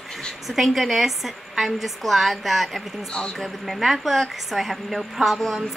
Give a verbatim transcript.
So thank goodness, I'm just glad that everything's all good with my MacBook, so I have no problems.